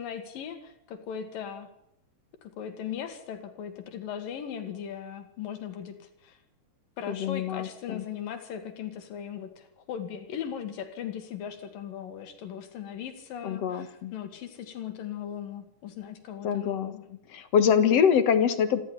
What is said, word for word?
найти какое-то какое-то место, какое-то предложение, где можно будет хорошо и качественно Заниматься. заниматься каким-то своим вот хобби. Или, может быть, открыть для себя что-то новое, чтобы восстановиться, Согласна. научиться чему-то новому, узнать кого-то нового. Согласна. Вот жонглирование, конечно, это